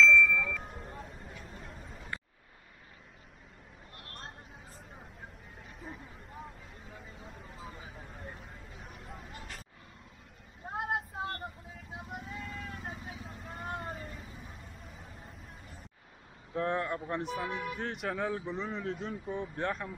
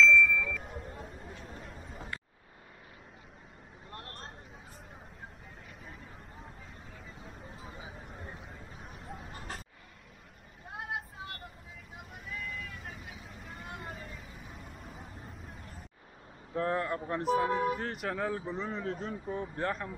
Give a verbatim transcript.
د افغانستان دی چینل ګلونو لیدونکو بیا هم